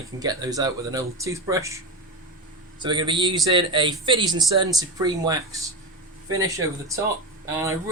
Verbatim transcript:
You can get those out with an old toothbrush. So we're going to be using a Fiddies and Son Supreme Wax finish over the top, and I really